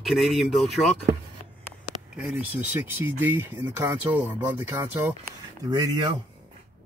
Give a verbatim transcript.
Canadian built truck. Okay, this is a six C D in the console or above the console. The radio.